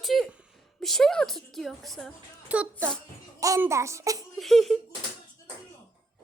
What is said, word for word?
Bir şey mi tuttu yoksa? Tuttu. Ender.